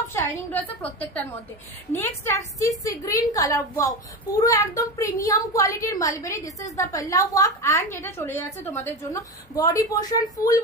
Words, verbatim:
Shining রয়েছে প্রত্যেকটার মধ্যে। নেক্সট আসছি সি গ্রিন কালার, ওয়াও পুরো একদম প্রিমিয়াম কোয়ালিটির মালবেরি। দিস ইজ দ্য পাল্লা ওয়ার্ক এন্ড এটা চলে যাচ্ছে তোমাদের জন্য বডি পোর্শন ফুল